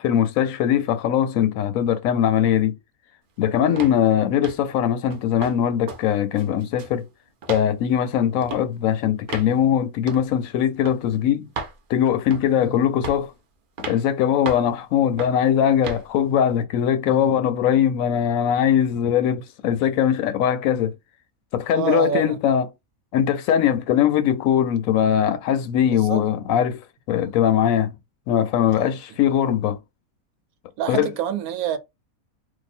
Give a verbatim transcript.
في المستشفى دي، فخلاص انت هتقدر تعمل العملية دي. ده كمان آه، غير السفر. مثلا انت زمان والدك آه، كان بيبقى مسافر، فتيجي مثلا تقعد عشان تكلمه، تجيب مثلا شريط كده وتسجيل، تيجي واقفين كده كلكم صف: ازيك يا بابا، انا محمود، ده انا عايز حاجه، اخوك بعدك، ازيك يا بابا، انا ابراهيم، انا انا عايز لبس، ازيك يا مش، وهكذا. فتخيل اه دلوقتي يعني انت انت في ثانيه بتكلمه فيديو كول، تبقى حاسس بيه بالظبط. وعارف آه، تبقى معاه، فما بقاش في غربه. لا حته غير. كمان ان هي